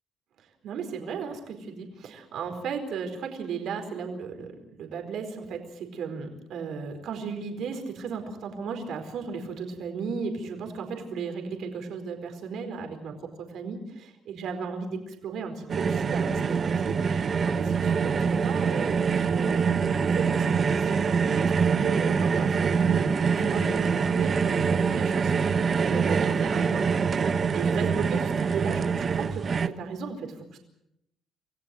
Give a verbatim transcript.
Non, mais c'est vrai, hein, ce que tu dis. En fait, heu, je crois qu'il est là, c'est là où le le le bât blesse, en fait. C'est que, mmh, heu, quand j'ai eu l'idée, c'était très important pour moi. J'étais à fond sur les photos de famille et puis je pense qu'en fait, je voulais régler quelque chose de personnel avec ma propre famille et que j'avais envie d'explorer un petit peu aussi à posteriori. Donc si tu veux, entre-temps, heu, j'ai j'ai posé cette question et je t'avoue que le temps d'un film, tu vois, j'ai j'ai un peu oublié les choses qui avaient déjà été racontées et je reste bloquée sur cette idée-là. Je je crois que que tu as raison, en fait, faut que